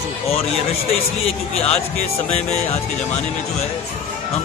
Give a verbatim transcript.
और ये रिश्ते इसलिए क्योंकि आज के समय में, आज के ज़माने में जो है